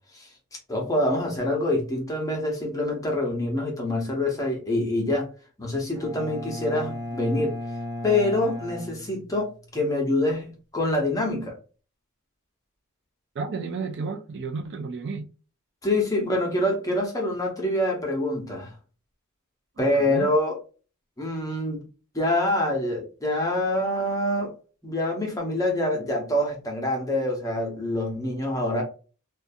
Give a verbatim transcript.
Todos podamos hacer algo distinto en vez de simplemente reunirnos y tomar cerveza y, y- y ya. No sé si tú también quisieras venir, pero necesito que me ayudes con la dinámica. Dale, dime de qué va, y yo no tengo lío en ir. Sí, sí, bueno, quiero, quiero hacer una trivia de preguntas, Vale. pero mm, ya, ya, ya mi familia, ya, ya todos están grandes, o sea, los niños ahora.